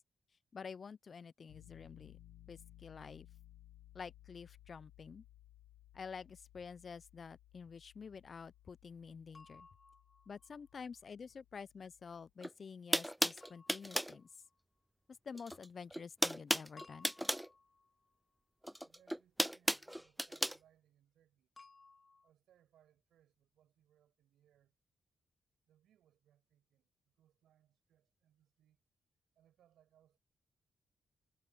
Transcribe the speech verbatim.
but I won't do anything extremely risky life like cliff jumping. I like experiences that enrich me without putting me in danger. But sometimes I do surprise myself by saying yes to spontaneous things. What's the most adventurous thing you've ever done? Yeah, recently I went paragliding in Turkey. I was terrified at first, but once we were up in the air, the view was breathtaking. The coastline stretched endlessly, and I felt like I was